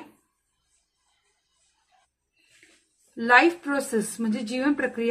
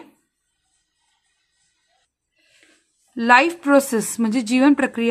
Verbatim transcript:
life process म्हणजे जीवन प्रक्रिया